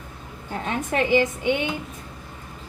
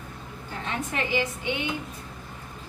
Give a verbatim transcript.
The answer is A.